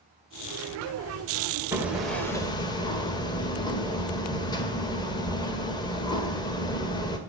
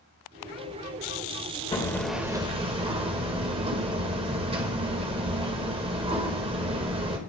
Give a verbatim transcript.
(no speech)